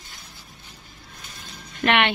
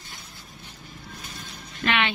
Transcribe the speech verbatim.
Rồi